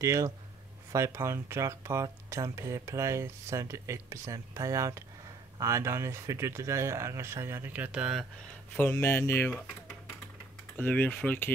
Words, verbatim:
deal, five pound jackpot, ten pay play, seventy-eight percent payout. And on this video today I'm going to show you how to get the full menu with the real full key.